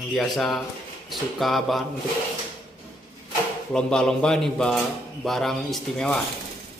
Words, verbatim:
biasa suka bahan untuk lomba-lomba nih barang istimewa.